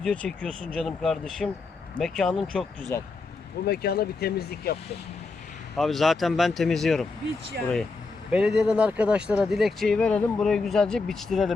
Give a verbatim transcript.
Video çekiyorsun canım kardeşim. Mekanın çok güzel. Bu mekana bir temizlik yaptım. Abi zaten ben temizliyorum burayı. Belediyeden arkadaşlara dilekçeyi verelim. Burayı güzelce biçtirelim.